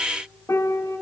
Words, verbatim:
(no speech)